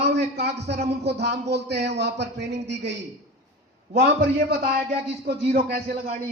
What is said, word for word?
गांव है कागसरम, उनको धाम बोलते हैं, वहां पर ट्रेनिंग दी गई। वहां पर यह बताया गया कि इसको जीरो कैसे लगानी